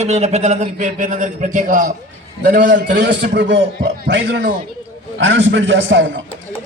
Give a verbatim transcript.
పెద్దలందరికీ పేరులందరికీ ప్రత్యేక ధన్యవాదాలు తెలియజేస్తూ ఇప్పుడు ప్రైజులను అనౌన్స్మెంట్ చేస్తా ఉన్నాం.